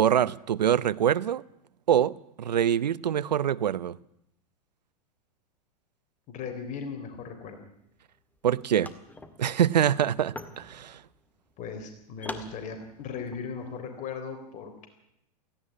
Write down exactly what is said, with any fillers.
borrar tu peor recuerdo o revivir tu mejor recuerdo. Revivir mi mejor recuerdo. ¿Por qué? Pues me gustaría revivir mi mejor recuerdo porque